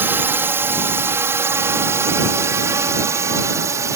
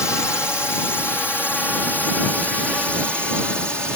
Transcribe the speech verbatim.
(no speech)